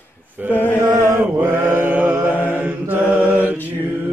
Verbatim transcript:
Farewell and adieu.